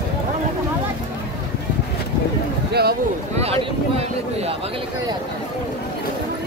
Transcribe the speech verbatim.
बाबू